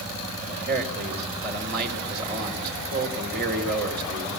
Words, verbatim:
Heracles, by the might of his arms, pulled the weary rowers on.